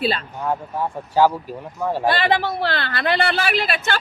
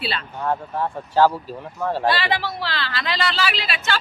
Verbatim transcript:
तिला आता सच्चा बुक घेऊनच मागला. आता मग हाणायला लागले का?